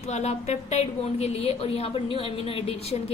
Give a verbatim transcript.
वाला peptide bond के लिए और यहाँ पर न्यू एमिनो एडिशन के